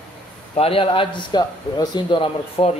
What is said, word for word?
baariyaal caajiska wuxuu siin doonaa marka four